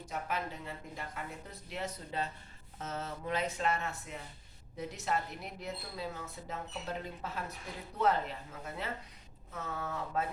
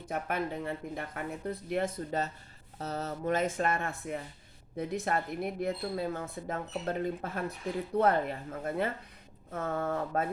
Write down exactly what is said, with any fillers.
ucapan dengan tindakannya itu dia sudah uh, mulai selaras ya. Jadi saat ini dia tuh memang sedang keberlimpahan spiritual ya, makanya uh, banyak